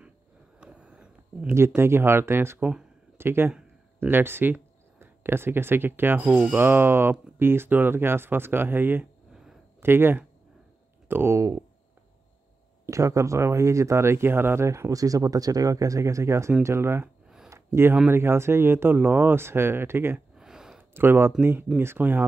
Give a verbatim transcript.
जीतते हैं कि हारते हैं इसको, ठीक है। लेट्स सी कैसे कैसे क्या क्या होगा। बीस डॉलर के आसपास का है ये, ठीक है। तो क्या कर रहा है भाई, ये जिता रहे कि हरा रहे, उसी से पता चलेगा कैसे कैसे क्या सीन चल रहा है। ये हम मेरे ख्याल से ये तो लॉस है, ठीक है। कोई बात नहीं, इसको यहाँ